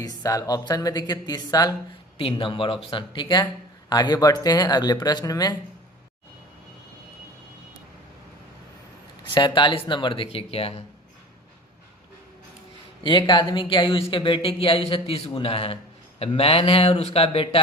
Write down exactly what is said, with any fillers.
तीस साल। ऑप्शन में देखिए तीस साल तीन नंबर ऑप्शन। ठीक है, आगे बढ़ते हैं अगले प्रश्न में। सैतालीस नंबर देखिए क्या है। एक आदमी की आयु उसके बेटे की आयु से तीस गुना है। मैन है और उसका बेटा